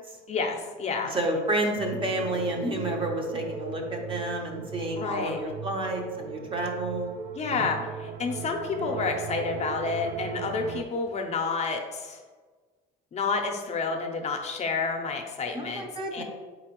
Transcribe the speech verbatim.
Yes, yeah. So friends and family and whomever was taking a look at them and seeing all of Right. your flights and your travel. Yeah, and some people were excited about it, and other people were not not as thrilled and did not share my Oh my excitement, and goodness.